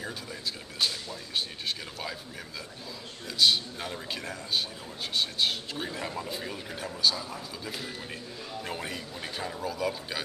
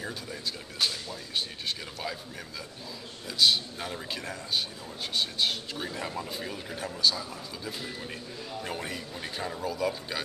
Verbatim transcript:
Here today, it's going to be the same way. You, you just get a vibe from him that that's not every kid has. You know, it's just it's, it's great to have him on the field. It's great to have him on the sidelines. No different when he, you know, when he when he kind of rolled up and got